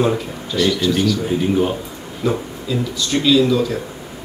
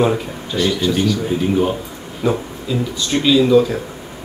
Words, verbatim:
Want to care? Just, in, just in, in indoor? No, in strictly indoor care.